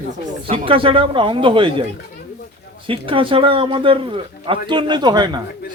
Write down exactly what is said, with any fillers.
শিক্ষা ছাড়া আমরা অন্ধ হয়ে যাই, শিক্ষা ছাড়া আমাদের আত্মোন্নত হয় না।